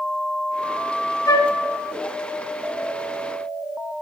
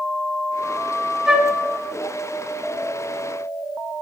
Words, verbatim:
(no speech)